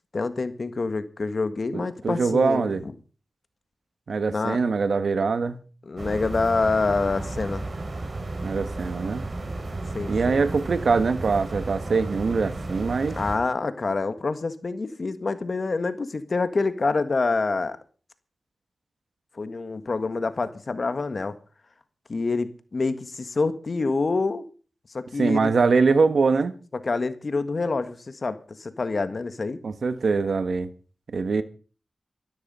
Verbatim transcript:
Tem um tempinho que eu, jo- que eu joguei, mas tipo Tu jogou assim, aonde? Mega Sena, na Mega da Virada. Mega da Sena. Mega Sena, né? Sim, E aí sim. é complicado, né? Pra acertar seis números assim, mas. Ah, cara, é um processo bem difícil, mas também não é, não é impossível. Teve aquele cara da. Foi num programa da Patrícia Bravanel, que ele meio que se sorteou, só que Sim, mas ele. ali ele roubou, né? Só que ali ele tirou do relógio, você sabe, você tá ligado, né? Nesse aí? Com certeza, ali. Ele